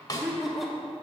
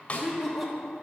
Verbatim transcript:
(no speech)